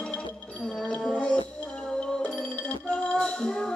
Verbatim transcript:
(no speech)